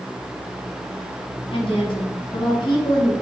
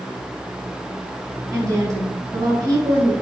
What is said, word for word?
And gentle about equal